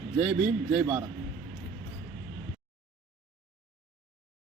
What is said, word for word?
Jai Bhim, Jai Bharat.